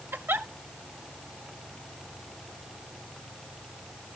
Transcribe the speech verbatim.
(no speech)